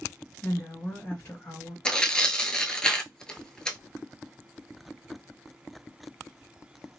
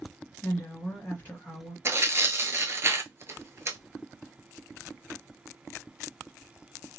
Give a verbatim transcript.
An hour after hour.